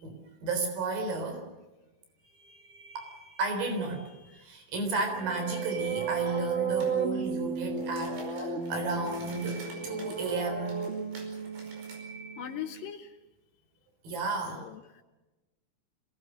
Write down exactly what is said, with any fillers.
The spoiler, I did not. In fact, magically, I learned the whole unit at around two a m. Honestly, Yeah,